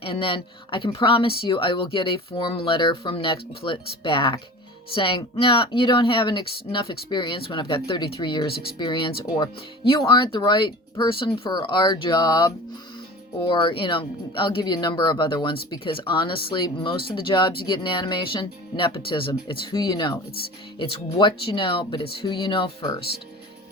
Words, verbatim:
And then I can promise you I will get a form letter from Netflix back saying, no, you don't have an ex- enough experience when I've got thirty-three years experience, or you aren't the right person for our job, or, you know, I'll give you a number of other ones, because honestly, most of the jobs you get in animation, nepotism. It's who you know. It's it's what you know, but it's who you know first.